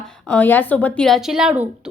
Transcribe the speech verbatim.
यासोबत तिळाचे लाडू